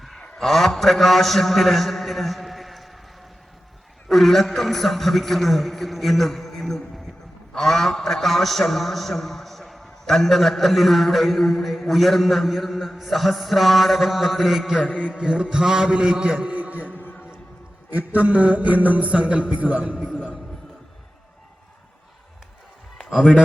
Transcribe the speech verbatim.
ആ പ്രകാശത്തിന് ഒരിളക്കം സംഭവിക്കുന്നു എന്നും ആ പ്രകാശം തന്റെ നട്ടെല്ലിലൂടെ ഉയർന്ന് സഹസ്രാരപത്മത്തിലേക്ക് ഊർധാവിലേക്ക് എത്തുന്നു എന്നും സങ്കല്പിക്കുക. അവിടെ